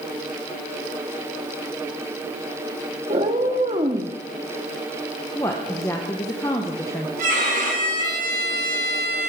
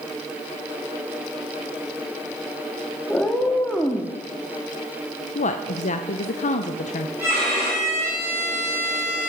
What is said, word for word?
Ooh. What exactly does the cause of the tremor?